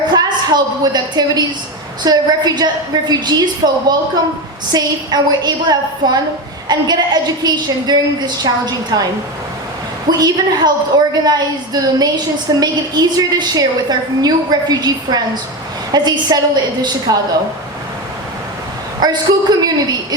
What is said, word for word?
Our class helped with activities so that refuge- refugees felt welcome, safe, and were able to have fun and get an education during this challenging time. We even helped organize the donations to make it easier to share with our new refugee friends as they settled into Chicago. Our school community